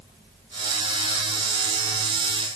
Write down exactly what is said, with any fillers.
(no speech)